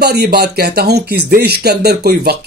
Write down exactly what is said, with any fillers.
बार ये बात कहता हूं कि इस देश के अंदर कोई वक्त